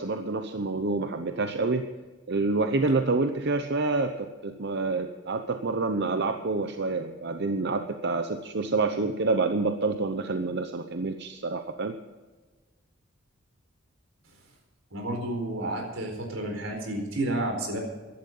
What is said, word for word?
برضه نفس الموضوع ما حبيتهاش قوي. الوحيدة اللي طولت فيها شوية كنت اتم- قعدت اتمرن العاب قوة شوية، بعدين قعدت بتاع ست شهور سبع شهور كده، بعدين بطلت وانا داخل المدرسة ما كملتش الصراحة، فاهم. انا برضو قعدت فتره من حياتي كتير العب سباحه.